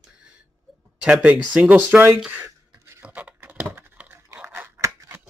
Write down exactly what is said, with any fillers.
Tepig Single Strike.